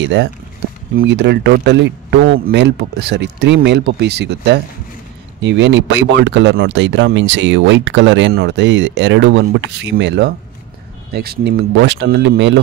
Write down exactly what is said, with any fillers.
ಇದೆ. ನಿಮ್ಗೆ ಇದರಲ್ಲಿ ಟೋಟಲಿ ಟೂ ಮೇಲ್ ಪಪ್ ಸಾರಿ ತ್ರೀ ಮೇಲ್ ಪಪ್ಪೀಸ್ ಸಿಗುತ್ತೆ. ನೀವೇನು ಈ ಪೈಬೋಲ್ಡ್ ಕಲರ್ ನೋಡ್ತಾ ಇದ್ದೀರಾ, ಮೀನ್ಸ್ ಈ ವೈಟ್ ಕಲರ್ ಏನು ನೋಡ್ತಾ ಇದೆ, ಎರಡು ಬಂದ್ಬಿಟ್ಟು ಫೀಮೇಲು. ನೆಕ್ಸ್ಟ್ ನಿಮಗೆ ಬೋಸ್ಟನ್ನಲ್ಲಿ ಮೇಲು